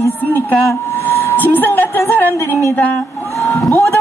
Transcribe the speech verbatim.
있습니까? 짐승 같은 사람들입니다. 모든